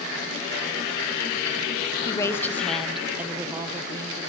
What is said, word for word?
He raised his hand, and the revolver gleamed in